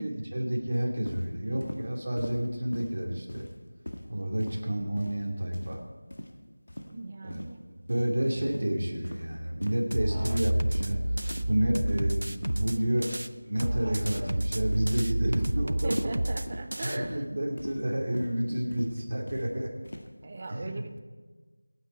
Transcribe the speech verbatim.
İçerideki herkes öyle. Yok ya sadece vitrindekiler işte. Orada çıkan oynayan tayfa. Yani. Böyle şey diye bir şey yani. Millet de espri yapmış ya. Bu ne, e, bu diyor ne tarikatıymış ya biz de gidelim. Müthiş bir ya öyle bir